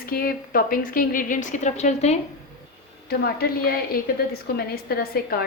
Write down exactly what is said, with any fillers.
इसके टॉपिंग्स के इंग्रेडिएंट्स की तरफ चलते हैं। टमाटर लिया है एक अदद, इसको मैंने इस तरह से काट